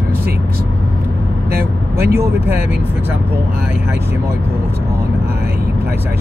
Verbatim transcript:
six. Now, when you're repairing, for example, a H D M I port on a PlayStation